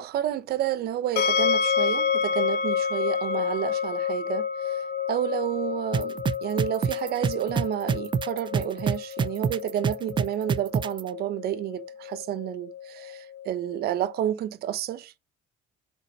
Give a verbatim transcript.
مؤخرًا ابتدى إن هو يتجنب شوية، يتجنبني شوية أو ما يعلّقش على حاجة، أو لو يعني لو في حاجة عايز يقولها ما يقرر ما يقولهاش، يعني هو بيتجنبني تمامًا وده طبعًا موضوع مضايقني جدًا، حاسة إن ال العلاقة ممكن تتأثر.